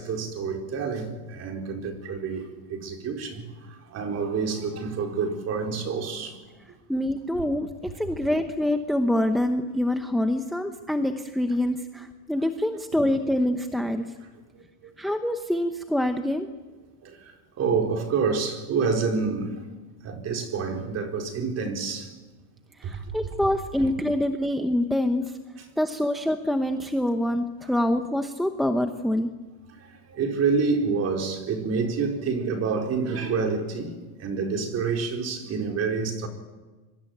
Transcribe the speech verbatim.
storytelling and contemporary execution. I'm always looking for good foreign source. Me too. It's a great way to broaden your horizons and experience the different storytelling styles. Have you seen Squid Game? Oh, of course. Who hasn't at this point? That was intense. It was incredibly intense. The social commentary woven throughout was so powerful. It really was. It made you think about inequality and the desperations in a very